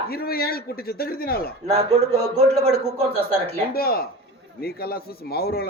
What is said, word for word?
ఇరవై ఏళ్ళు పుట్టించు దగ్గర తినాలా నా కొడుకు గొడ్ల పడి కుక్కొని వస్తారు అట్లా నీకల్లా చూసి మా ఊరు